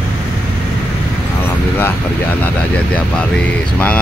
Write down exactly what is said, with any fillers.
Alhamdulillah kerjaan ada aja tiap hari. Semangat.